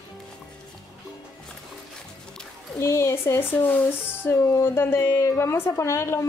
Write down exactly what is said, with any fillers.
Y ese es su, su donde vamos a poner el